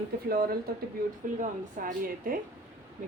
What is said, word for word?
ఇంకా ఫ్లోరల్ తోటి బ్యూటిఫుల్గా ఉంది శారీ అయితే.